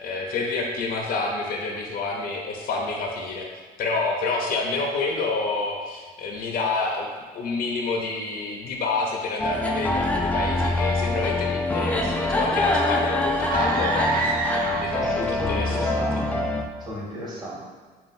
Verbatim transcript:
eh, per riacclimatarmi, per riabituarmi e farmi capire. Però, però sì, almeno quello eh, mi dà un minimo di, di base per andare a vedere altri paesi che sicuramente mi interessano. Cioè, anche l'aspetto molto bello, mi trovo molto interessante. Sono interessanti.